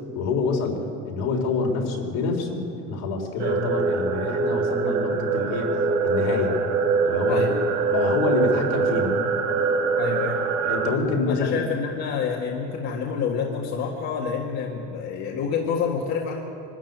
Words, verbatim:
وهو وصل إن هو يطور نفسه بنفسه، إحنا خلاص كده يعتبر إن إحنا وصلنا لنقطة الإيه النهاية، اللي هو ايوه بقى هو اللي بيتحكم فينا. ايوه ايوه. أنت ممكن انا مثلا. شايف ان احنا يعني ممكن نعلمه لاولادنا بصراحه، لان ب- يعني وجهه نظر مختلفه عنهم.